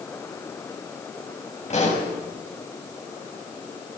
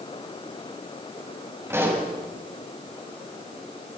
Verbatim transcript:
(no speech)